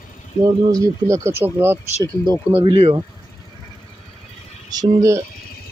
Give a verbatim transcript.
Gördüğünüz gibi plaka çok rahat bir şekilde okunabiliyor. Şimdi